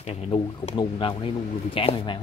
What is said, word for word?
Cái này nuôi cục nuôi đâu, thấy nuôi bị chán rồi mà.